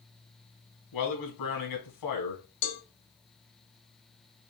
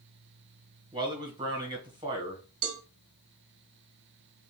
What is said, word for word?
While it was browning at the fire,